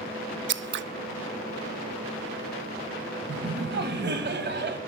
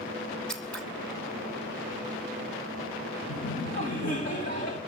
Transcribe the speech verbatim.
(no speech)